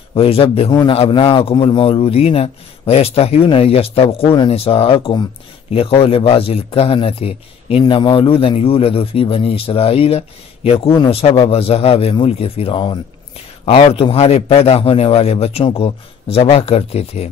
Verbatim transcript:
वयुज़ब्बिहून अब्नाअकुमुल मौलूदीन वयस्तहयून यस्तबक़ून निसाअकुम लिक़ौलि बाज़िल कहनति इन्न मौलूदन यूलदु फ़ी बनी इसराईल यकूनु सबब ज़हाब मुल्क फ़िरऔन। और तुम्हारे पैदा होने वाले बच्चों को ज़बह करते थे